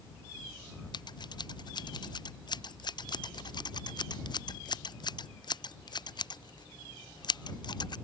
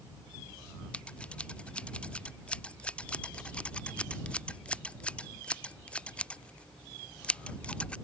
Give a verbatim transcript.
(no speech)